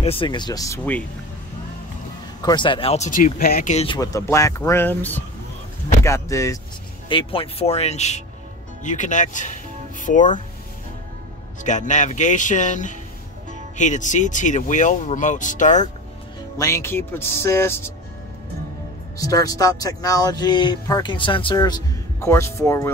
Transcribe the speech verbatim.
This thing is just sweet. Of course, that altitude package with the black rims. Got the eight point four inch Uconnect four. It's got navigation, heated seats, heated wheel, remote start, lane keep assist, start stop technology, parking sensors, of course four wheel